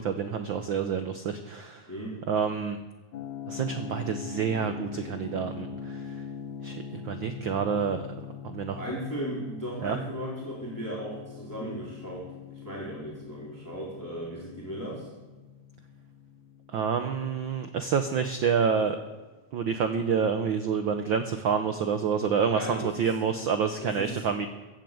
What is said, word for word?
Den fand ich auch sehr, sehr lustig. Mhm. Ähm, das sind schon beide sehr gute Kandidaten. Ich überlege gerade, ob wir noch... Ein Film, doch, ja? einen Film habe ich noch, den wir auch zusammengeschaut. Ich meine, wir haben den zusammengeschaut. Äh, wir sind die Millers. Ähm, ist das nicht der, wo die Familie irgendwie so über eine Grenze fahren muss oder sowas oder irgendwas transportieren muss, aber es ist keine echte Familie?